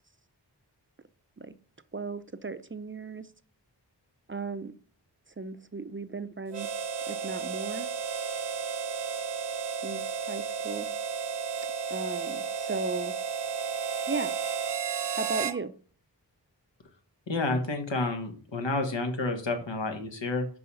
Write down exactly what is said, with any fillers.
like twelve to thirteen years um, since we, we've been friends, if not more, since high school. Um, so, yeah. How about you? Yeah, I think um, when I was younger, it was definitely a lot easier.